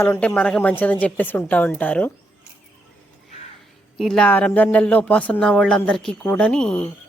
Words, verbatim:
ఉంటే మనకు మంచిదని చెప్పేసి ఉంటా ఉంటారు. ఇలా రంజాన్ నెలలో ఉపవాసం ఉన్న వాళ్ళందరికీ కూడాని